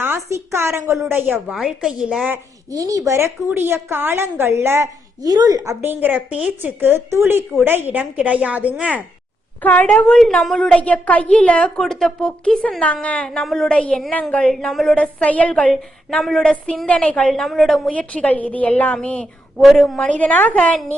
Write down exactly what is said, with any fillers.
ராசிக்காரங்களுடைய வாழ்க்கையில இனி வரக்கூடிய காலங்கள்ல இருள் அப்படிங்கிற பேச்சுக்கு துளி கூட இடம் கிடையாதுங்க. கடவுள் நம்மளுடைய கையில கொடுத்த பொக்கிஷம் தாங்க நம்மளோட எண்ணங்கள், நம்மளோட செயல்கள், நம்மளோட சிந்தனைகள், நம்மளோட முயற்சிகள். இது எல்லாமே ஒரு மனிதனாக